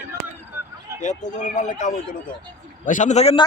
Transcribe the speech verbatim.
ভাই সামনে থাকেন না।